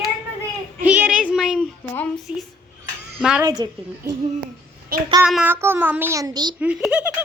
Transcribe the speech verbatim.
Here is my mom's marriage. ఇంకా మాకు mummy ఉంది.